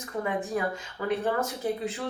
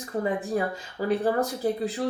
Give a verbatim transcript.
ce qu'on a dit, hein. On est vraiment sur quelque chose